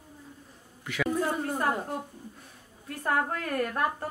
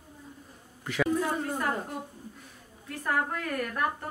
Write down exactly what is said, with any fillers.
पिसाब पिसाबको पिसाबै रातो